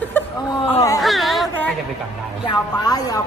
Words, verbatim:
Ờ, ok, ok, ok. Cái cho tôi cầm lại. Giàu bả, giàu